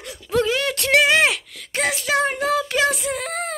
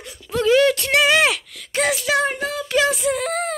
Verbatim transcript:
Bu güç ne? Kızlar ne yapıyorsun?